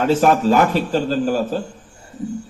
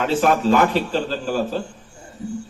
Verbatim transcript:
साडेसात लाख हेक्टर जंगलाचं